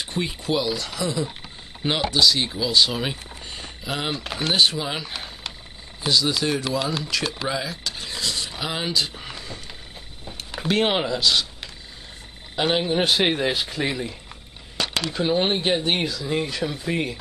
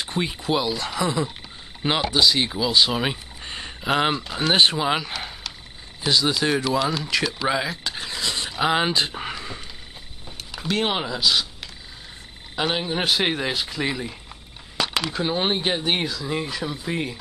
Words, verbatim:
Squeakquel. Not the sequel, sorry. Um, and this one is the third one, Chipwrecked. And be honest, and I'm going to say this clearly, you can only get these in H M V